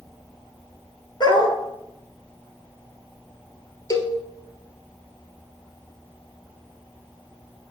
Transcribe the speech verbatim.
(no speech)